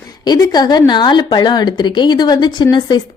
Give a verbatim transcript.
இதுக்காக நாலு பழம் எடுத்திருக்கேன். இது வந்து சின்ன சைஸ்